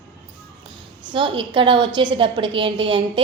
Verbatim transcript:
so ఇక్కడ వచ్చేసేటప్పటికి ఏంటి అంటే